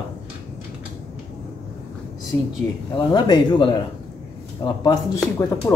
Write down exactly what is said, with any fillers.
Sentir. Ela anda bem, viu, galera? Ela passa dos cinquenta por hora.